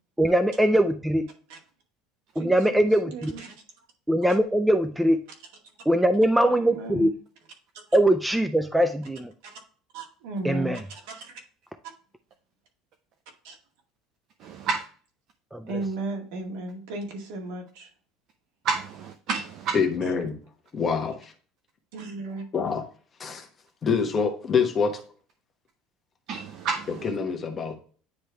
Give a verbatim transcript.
Onyame enye wutire. Onyame enye wutire. Onyame enye wutire. Onyame ma wonye wutire. Ewo Jesus Christ name. Amen. Amen. Amen. Thank you so much. Amen. Wow. Amen. Wow. This is what this is what your kingdom is about.